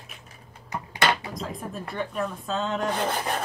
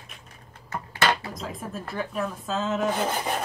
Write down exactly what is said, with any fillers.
Looks like something dripped down the side of it.